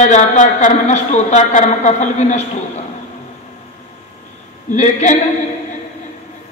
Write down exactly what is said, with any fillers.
जाता, कर्म नष्ट होता, कर्म का फल भी नष्ट होता। लेकिन